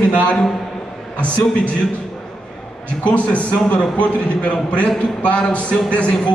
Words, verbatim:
seminário, a seu pedido, de concessão do aeroporto de Ribeirão Preto para o seu desenvolvimento.